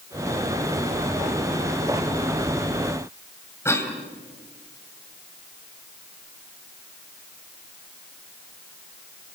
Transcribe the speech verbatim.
(no speech)